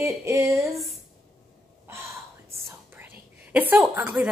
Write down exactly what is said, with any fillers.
It is, oh, it's so pretty. It's so ugly that